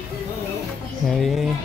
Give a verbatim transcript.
Đấy.